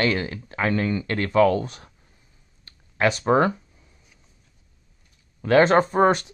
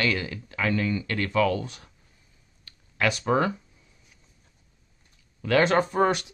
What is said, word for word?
I mean, it evolves. Esper. There's our first